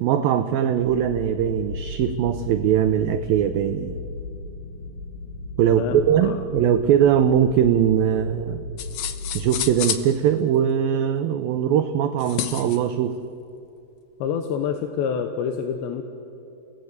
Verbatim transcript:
مطعم فعلا يقول انا ياباني، مش شيف مصري بيعمل اكل ياباني. ولو كده ولو كده ممكن آه، نشوف كده نتفق و... ونروح مطعم ان شاء الله. شوف خلاص والله فكرة كويسة جدا.